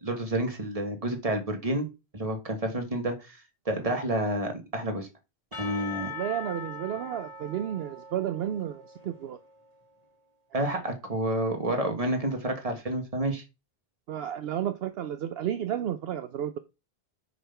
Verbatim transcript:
لورد اوف ذا رينجز الجزء بتاع البرجين اللي هو كان في ألفين واتنين ده، ده, ده احلى احلى جزء يعني. والله انا بالنسبه لي انا ما بين سبايدر مان سيتي اوف جود. آه، حقك و- ورا بما انك انت اتفرجت على الفيلم فماشي. لو انا اتفرجت على زر عليه لازم اتفرج على زر